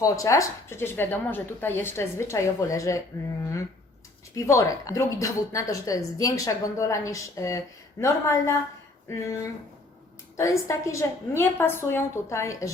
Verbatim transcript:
Chociaż przecież wiadomo, że tutaj jeszcze zwyczajowo leży mm, śpiworek. A drugi dowód na to, że to jest większa gondola niż y, normalna, y, to jest taki, że nie pasują tutaj